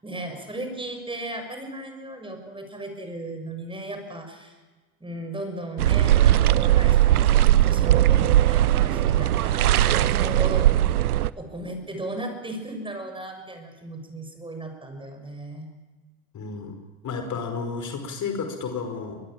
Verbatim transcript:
ね、それ聞いて当たり前のようにお米食べてるのにね、やっぱ、うん、どんどんね、こう、そういうお米ってどうなっていくんだろうな、みたいな気持ちにすごいなったんだよね。うん。まあ、やっぱあの、食生活とかも